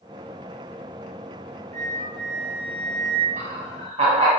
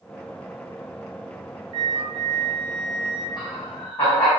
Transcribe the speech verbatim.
(no speech)